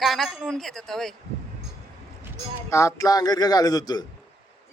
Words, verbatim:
कानातून ऊन घेत होतं होय आतला अंगठ का घालत होतं